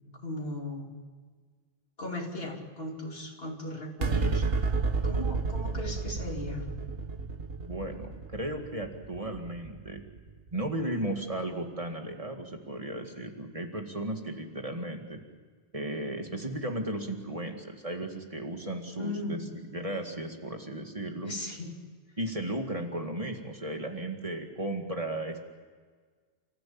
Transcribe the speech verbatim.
como comercial con tus, con tus recuerdos. ¿Cómo, cómo crees que sería? Bueno, creo que actualmente no vivimos algo tan alejado, se podría decir, porque hay personas que literalmente, eh, específicamente los influencers, hay veces que usan sus Mm, desgracias, por así decirlo, sí, y se lucran con lo mismo. O sea, y la gente compra